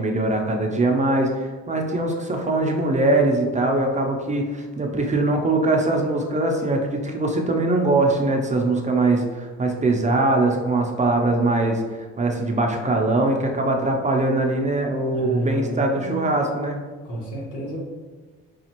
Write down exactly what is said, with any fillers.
melhorar cada dia mais, mas tem uns que só falam de mulheres e tal, e acaba que eu prefiro não colocar essas músicas assim. Eu acredito que você também não goste, né, dessas músicas mais, mais pesadas, com as palavras mais, mais assim, de baixo calão, e que acaba atrapalhando ali, né, o, o bem-estar do churrasco, né? Com certeza.